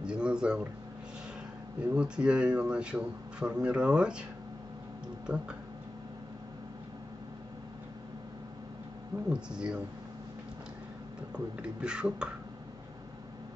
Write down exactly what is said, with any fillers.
динозавр. И вот я ее начал формировать. Вот так. Ну, вот сделал такой гребешок.